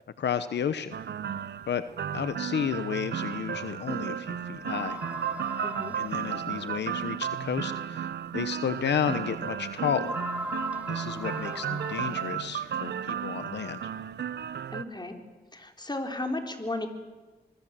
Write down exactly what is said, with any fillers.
across the ocean, but out at sea the waves are usually only a few feet high. And then as these waves reach the coast, they slow down and get much taller. This is what makes them dangerous for people on land. Okay. So how much warning